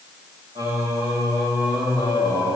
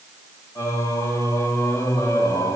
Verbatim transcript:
Uh,